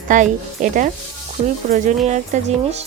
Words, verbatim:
তাই এটা খুবই প্রয়োজনীয় একটা জিনিস।